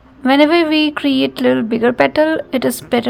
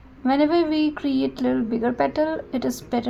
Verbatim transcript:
Whenever we create little bigger petal, it is better